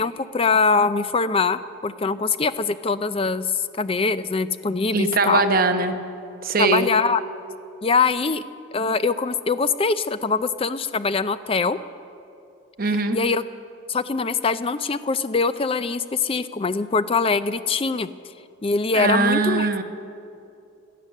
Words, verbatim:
tempo para me formar, porque eu não conseguia fazer todas as cadeiras, né, disponíveis E e tal, trabalhar, né? Sei. trabalhar. E aí, ah, eu comecei, eu gostei de, tra- eu tava gostando de trabalhar no hotel. E aí eu, Uhum. só que na minha cidade não tinha curso de hotelaria em específico, mas em Porto Alegre tinha. E ele era muito mais Ah,